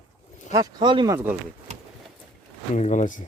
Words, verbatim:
First খাওয়ালি মাছ গলবে। হুম গলাইছে।